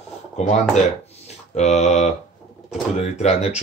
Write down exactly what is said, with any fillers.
komande, uh, tako da ni treba nič